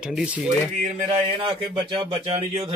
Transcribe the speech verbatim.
ठंडी सी है। वीर मेरा ये ना आखे बच्चा बच्चा नहीं जो